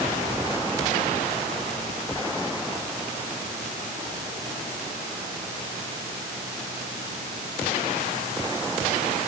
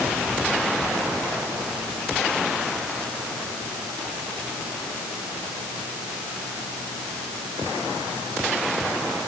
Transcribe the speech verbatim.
(no speech)